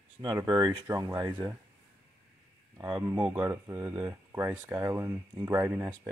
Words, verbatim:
It's not a very strong laser. I've more got it for the grayscale and engraving aspect.